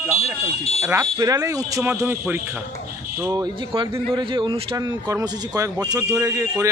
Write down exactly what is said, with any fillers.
রাত পেরালেই উচ্চ মাধ্যমিক পরীক্ষা। তো এই যে কয়েকদিন ধরে যে অনুষ্ঠান কর্মসূচি কয়েক বছর ধরে যে করে